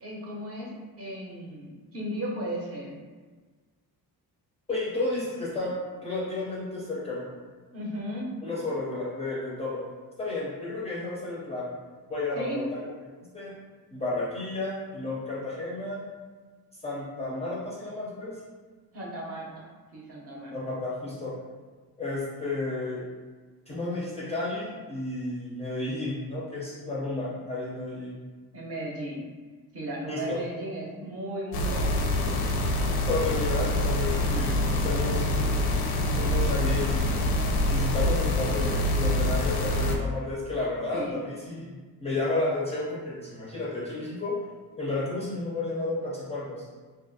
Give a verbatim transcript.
En cómo es en Quindío puede ser. Oye, tú dices que está relativamente cerca, ¿no? Unas horas de, la- de, de todo. Está bien, yo creo que ese va a ser el plan. Voy a ir a Sí, Bogotá, como dijiste, Barranquilla, y luego Cartagena, Santa Marta se llama después. Santa Marta. Sí, Santa Santa Marta. Marta, justo. Este, ¿qué más me dijiste? Cali y Medellín, ¿no? Que es la rumba ahí en Medellín. En Medellín. Sí, la rumba de Listo. Medellín es muy, muy buena. Todo mira, porque si hacemos, hacemos ahí, visitamos un par de, de escenarios para hacer esa parte, es que la verdad, Sí. también sí me llama la atención, porque pues, imagínate, aquí en México, en Veracruz hay un lugar llamado Coatzacoalcos.